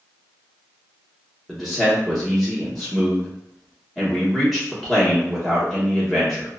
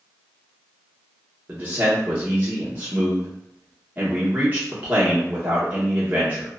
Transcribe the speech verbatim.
The descent was easy and smooth, and we reached the plain without any adventure.